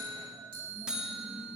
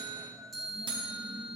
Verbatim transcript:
(no speech)